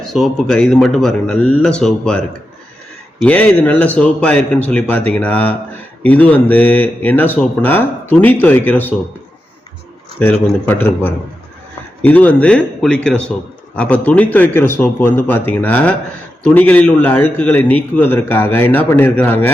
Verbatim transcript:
Soap இது மட்டும் பாருங்கள் நல்ல சோப்பாக இருக்குது. ஏன் இது நல்ல சோப்பாக இருக்குன்னு சொல்லி பார்த்தீங்கன்னா இது வந்து என்ன சோப்புனா துணி துவைக்கிற சோப்பு. இதில் கொஞ்சம் பட்டிருக்கு பாருங்கள். இது வந்து குளிக்கிற சோப்பு. அப்போ துணி துவைக்கிற சோப்பு வந்து பார்த்தீங்கன்னா துணிகளில் உள்ள அழுக்குகளை நீக்குவதற்காக என்ன பண்ணியிருக்கிறாங்க